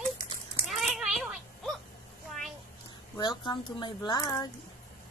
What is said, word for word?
Welcome to my vlog.